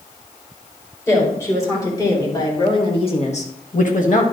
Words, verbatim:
Still, she was haunted daily by a growing uneasiness, which was not